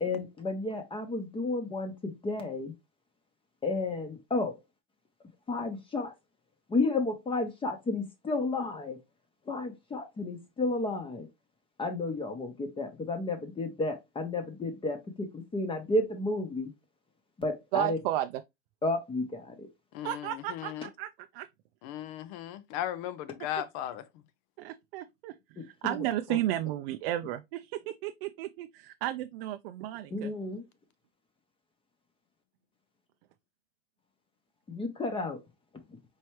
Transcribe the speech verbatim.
And but yet I was doing one today, and oh, five shots. We hit him with five shots, and he's still alive. Five shots, and he's still alive. I know y'all won't get that because I never did that. I never did that particular scene. I did the movie, but Godfather. Oh, you got it. Mm-hmm. mm-hmm. I remember the Godfather. I've never seen that movie ever. I just know it from Monica. Mm-hmm. You cut out.